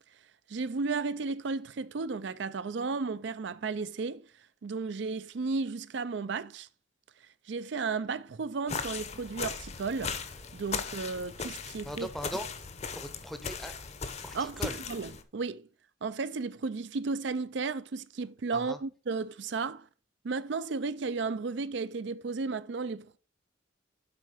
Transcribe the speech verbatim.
J'ai voulu arrêter l'école très tôt, donc à quatorze ans, mon père m'a pas laissée, donc j'ai fini jusqu'à mon bac. J'ai fait un bac pro-vente dans les produits horticoles, donc euh, tout ce qui Pardon, était pardon? Pour produit ah, horticole. horticole. Oui, en fait, c'est les produits phytosanitaires, tout ce qui est Ah plantes, ah. euh, tout ça. Maintenant, c'est vrai qu'il y a eu un brevet qui a été déposé. Maintenant, les